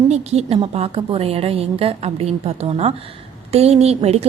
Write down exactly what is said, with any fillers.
இன்னைக்கு நம்ம பார்க்க போகிற இடம் எங்கே அப்படின்னு பார்த்தோன்னா தேனி மெடிக்கல்